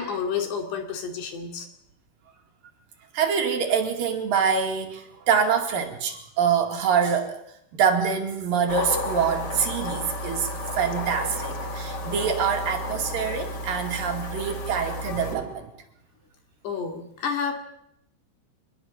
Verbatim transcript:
Always open to suggestions. Have you read anything by Tana French? Uh, her Dublin Murder Squad series is fantastic. They are atmospheric and have great character development. Oh, I have